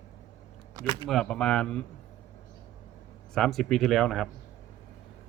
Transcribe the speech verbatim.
ยุคเมื่อประมาณสามสิบปีที่แล้วนะครับ